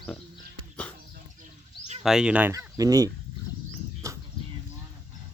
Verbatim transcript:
ใครอยู่ไหนมินนี่